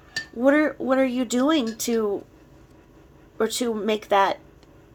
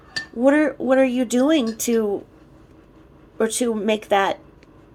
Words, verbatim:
What are what are you doing to or to make that